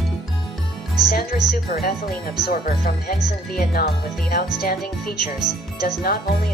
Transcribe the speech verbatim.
Sandra Super Ethylene Absorber from Hengson, Vietnam with the outstanding features, does not only